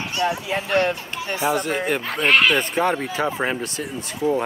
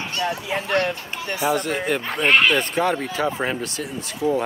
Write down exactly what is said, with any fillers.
at the end of this How's summer. It, it, it's got to be tough for him to sit in school.